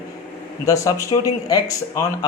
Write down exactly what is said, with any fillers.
The substituting x on